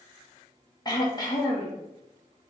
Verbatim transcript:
(no speech)